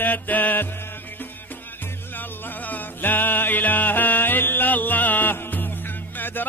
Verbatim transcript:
لا إله إلا الله